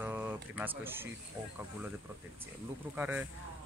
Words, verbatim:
să primească și o cagulă de protecție. Lucru care